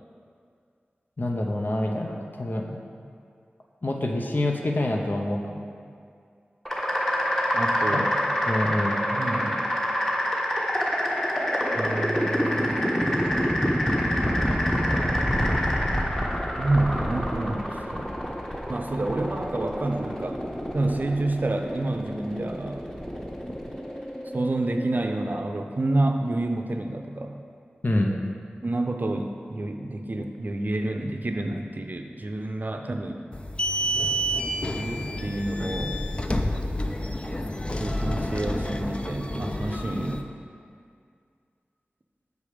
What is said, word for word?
なんだろうなみたいな、多分もっと自信をつけたいなとは思う。もっと、うんうんまあそうだ、俺もなんかわかんない。なんか多分成長したら今の自分じゃ想像できないような、俺こんな余裕持てるんだとか、うん、こんなことをできる、言えるようにできるなんていう自分が多分っていうのも楽しみ、まあ楽しみ。